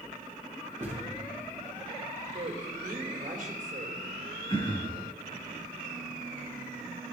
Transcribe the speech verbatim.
I should say.